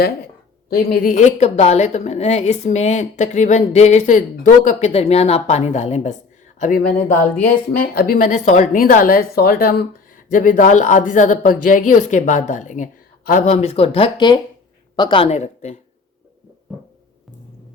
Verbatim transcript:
तो ये मेरी एक कप दाल है, तो मैंने इसमें तकरीबन डेढ़ से दो कप के दरमियान आप पानी डालें बस। अभी मैंने डाल दिया इसमें, अभी मैंने सॉल्ट नहीं डाला है, सॉल्ट हम जब ये दाल आधी ज़्यादा पक जाएगी उसके बाद डालेंगे। अब हम इसको ढक के पकाने रखते हैं।